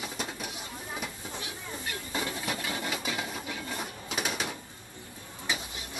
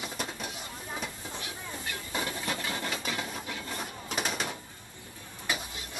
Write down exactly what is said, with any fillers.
(no speech)